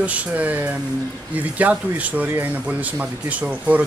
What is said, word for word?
Η δικιά του ιστορία είναι πολύ σημαντική στο χώρο